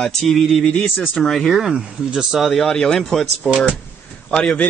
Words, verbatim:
a T V D V D system right here, and you just saw the audio inputs for audio video.